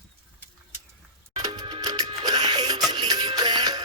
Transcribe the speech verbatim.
(no speech)